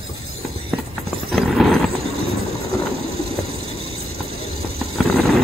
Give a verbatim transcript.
(no speech)